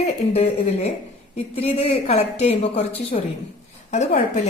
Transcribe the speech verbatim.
ഉണ്ട് ഇതില്. ഇത്തിരി ഇത് കളക്ട് ചെയ്യുമ്പോൾ കുറച്ച് ചൊറിയും, അത് കുഴപ്പമില്ല.